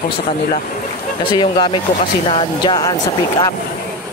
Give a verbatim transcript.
ako sa kanila. Kasi yung gamit ko kasi nandiyan sa pick up.